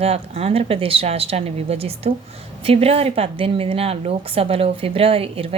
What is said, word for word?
ఆంధ్రప్రదేశ్ రాష్ట్రాన్ని విభజిస్తూ ఫిబ్రవరి పద్దెనిమిదిన లోక్సభలో, ఫిబ్రవరి ఇరవై